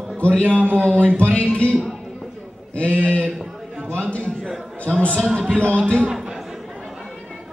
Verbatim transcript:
Corriamo in parecchi, e quanti? Siamo sette piloti.